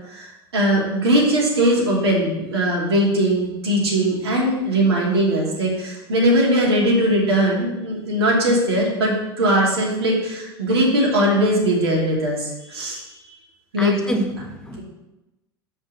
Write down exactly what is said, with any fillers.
Uh, Greek just stays open, uh, waiting, teaching, and reminding us. Like whenever we are ready to return, n- not just there, but to ourselves, like Greek will always be there with us. Like, Absolutely.